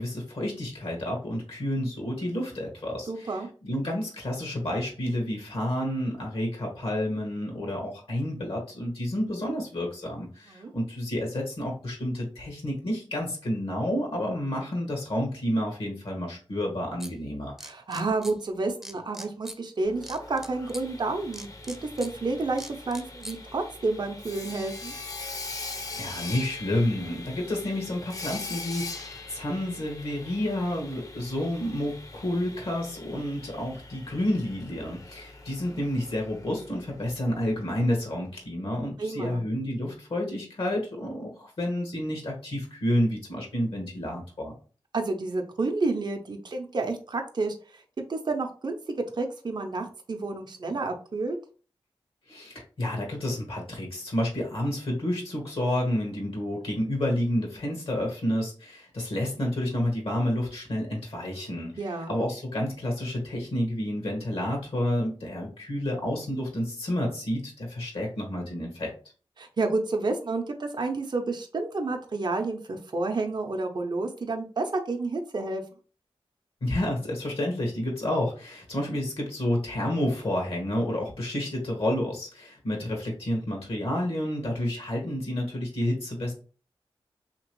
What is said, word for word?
gewisse Feuchtigkeit ab und kühlen so die Luft etwas. Super. Nur ganz klassische Beispiele wie Farn, Arekapalmen oder auch Einblatt, und die sind besonders wirksam. Mhm. Und sie ersetzen auch bestimmte Technik nicht ganz genau, aber machen das Raumklima auf jeden Fall mal spürbar angenehmer. Ah, gut zu wissen, aber ich muss gestehen, ich habe gar keinen grünen Daumen. Gibt es denn pflegeleichte Pflanzen, die trotzdem beim Kühlen helfen? Ja, nicht schlimm. Da gibt es nämlich so ein paar Pflanzen wie Zanseveria, Somokulkas und auch die Grünlilie. Die sind nämlich sehr robust und verbessern allgemein das Raumklima, und sie Prima. erhöhen die Luftfeuchtigkeit, auch wenn sie nicht aktiv kühlen, wie zum Beispiel ein Ventilator. Also diese Grünlinie, die klingt ja echt praktisch. Gibt es denn noch günstige Tricks, wie man nachts die Wohnung schneller abkühlt? Ja, da gibt es ein paar Tricks. Zum Beispiel abends für Durchzug sorgen, indem du gegenüberliegende Fenster öffnest. Das lässt natürlich noch mal die warme Luft schnell entweichen. Ja. Aber auch so ganz klassische Technik wie ein Ventilator, der kühle Außenluft ins Zimmer zieht, der verstärkt noch mal den Effekt. Ja, gut zu wissen. Und gibt es eigentlich so bestimmte Materialien für Vorhänge oder Rollos, die dann besser gegen Hitze helfen? Ja, selbstverständlich, die gibt's auch. Zum Beispiel, es gibt so Thermovorhänge oder auch beschichtete Rollos mit reflektierenden Materialien. Dadurch halten sie natürlich die Hitze